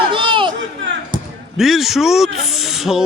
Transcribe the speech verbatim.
Bir şut.